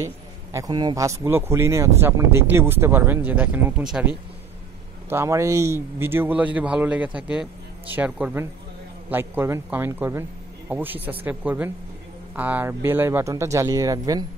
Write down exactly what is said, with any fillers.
এখনও ভাঁজগুলো খুলিনি, অথচ আপনি দেখলেই বুঝতে পারবেন যে দেখেন নতুন শাড়ি। তো আমার এই ভিডিওগুলো যদি ভালো লেগে থাকে শেয়ার করবেন, লাইক করবেন, কমেন্ট করবেন, অবশ্যই সাবস্ক্রাইব করবেন আর বেল আই বাটনটা জ্বালিয়ে রাখবেন।